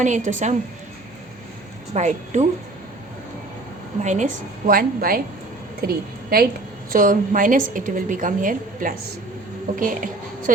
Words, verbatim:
येतो सम by two minus one by three, right? So minus, it will become here plus. Okay, so